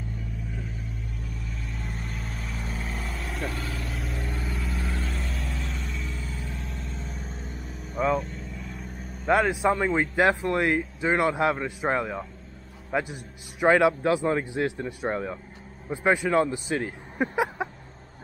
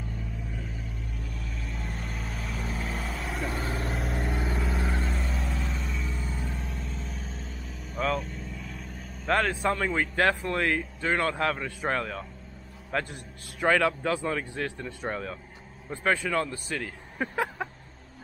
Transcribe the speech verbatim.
Well, that is something we definitely do not have in Australia. That just straight up does not exist in Australia, especially not in the city.